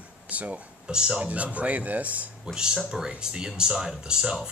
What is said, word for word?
So a cell membrane, play this, which separates the inside of the cell